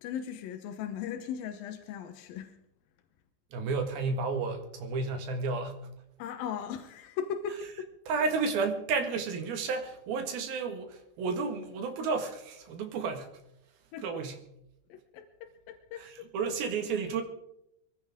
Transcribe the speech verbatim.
真的去学做饭吧，因为听起来实在是不太好吃。啊，没有，他已经把我从微信上删掉了。啊哦。他还特别喜欢干这个事情，就删我。其实我我都我都不知道，我都不管他，不知道为什么。我说谢霆，谢霆说